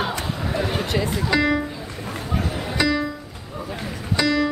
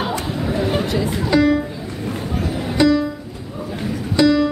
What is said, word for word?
Jessica.